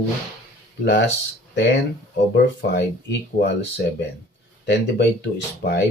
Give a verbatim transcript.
plus ten over five equals seven. ten divided two is five.